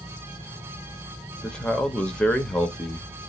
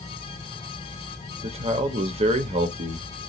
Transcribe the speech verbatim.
The child was very healthy.